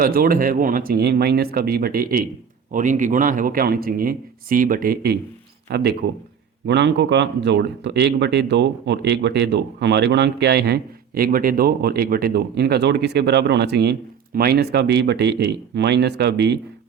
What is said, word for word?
जोड़ है वो होना चाहिए माइनस का बी बटे ए, और इनकी गुणा है वो क्या होनी चाहिए सी बटे ए। अब देखो गुणांकों का जोड़, तो एक बटे दो और एक बटे दो, हमारे गुणांक क्या आए हैं एक बटे दो और एक बटे दो, इनका जोड़ किसके बराबर होना चाहिए माइनस का बी बटे ए, माइनस का बी